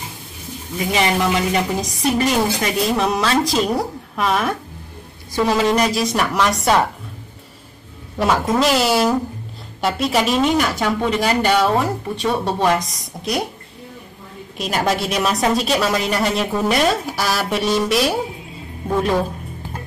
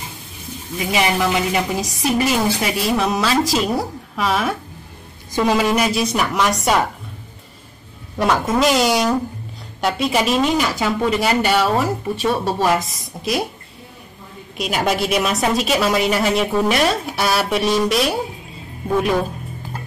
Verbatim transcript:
dengan Mama Lina punya siblings tadi memancing. Ha? So Mama Lina just nak masak lemak kuning, tapi kali ni nak campur dengan daun pucuk berbuas. Okey. Okey, nak bagi dia masam sikit, Mama Lina hanya guna uh, belimbing buluh.